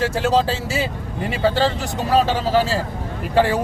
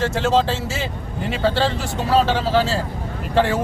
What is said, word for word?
చెల్లుబాటు అయింది. నిన్ను పెద్దలను చూసి గుమ్మన ఉంటారేమో కానీ ఇక్కడ